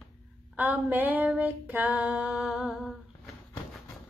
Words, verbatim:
America.